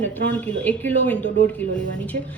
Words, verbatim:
ત્રણ કિલો એક કિલો હોય ને તો દોઢ કિલો લેવાની છે.